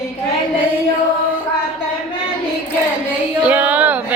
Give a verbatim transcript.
लिख लियो, खाते में लिख लियो।